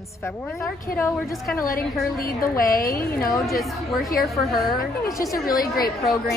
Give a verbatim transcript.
Since February. With our kiddo, we're just kind of letting her lead the way, you know, just we're here for her. I think it's just a really great program.